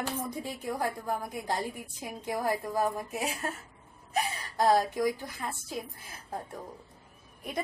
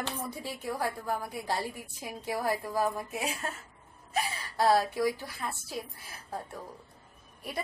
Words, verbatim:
আমি মধ্যে দিয়ে কেউ হয়তো বা আমাকে গালি দিচ্ছেন, কেউ হয়তো বা আমাকে কেউ একটু হাসছেন, তো এটা